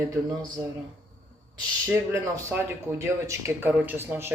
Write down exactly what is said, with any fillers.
До нас зараз. Ще, блин, а в садику у девочки, короче, с нашей